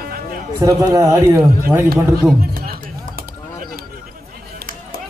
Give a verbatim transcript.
சிறப்பாக ஆடியோ வழங்கி கொண்டிருக்கும்